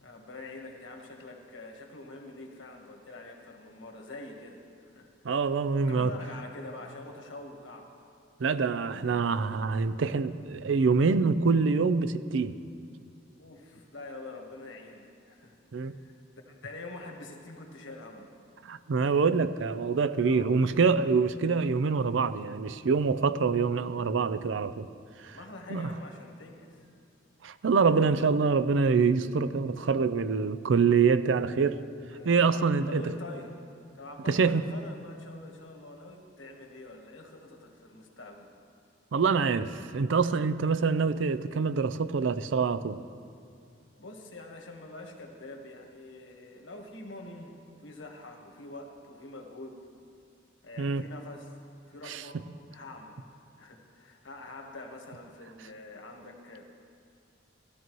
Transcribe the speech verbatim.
باين يا عم شكلك شكله مهم ليك فعلا، انت قلت لي عليه اكتر من مره زي كده. اه والله مهم أوي. كبرك على كده بقى عشان متشوق قاعد. لا ده احنا هنمتحن يومين وكل يوم بستين. اوف، لا يلا ربنا يعينك. مم. ده ده انا يوم واحد ب ستين كنت شايل هم. انا بقول لك موضوع كبير، ومشكله ومشكله يومين ورا بعض، يعني مش يوم وفتره ويوم، لا ورا بعض كده على طول. ما احلى حاجه يا عم عشان تنجز. يلا ربنا ان شاء الله ربنا يسترك وتخرج من الكليات دي على خير. ايه اصلا انت انت, ناوي طيب، طب انت عم شايف. تتخرج بقى ان شاء الله ان شاء الله، ناوي تعمل ايه ولا ايه خطتك في المستقبل؟ والله ما عارف، انت اصلا انت مثلا ناوي ت- تكمل دراسات ولا هتشتغل على طول؟ بص يعني عشان ما بقاش كداب، يعني لو في موني وفي صحة وفي وقت وفي مجهود، يعني في امم. نفس، في رغبة، هعمل. ه- هبدأ مثلا في ال- عندك